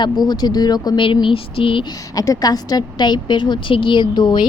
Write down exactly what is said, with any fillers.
আপু হচ্ছে দুই রকমের মিষ্টি, একটা কাস্টার্ড টাইপের হচ্ছে গিয়ে দই,